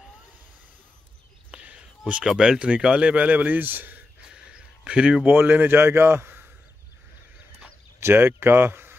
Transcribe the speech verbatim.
उसका बेल्ट निकाले पहले प्लीज, फिर भी बॉल लेने जाएगा। जैक का